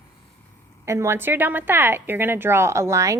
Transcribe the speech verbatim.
And once you're done with that, you're going to draw a line